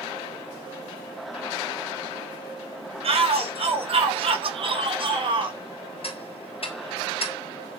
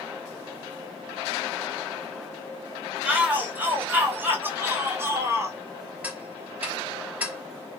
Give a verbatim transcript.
Ow! Ow! Ow! Ow! Ow!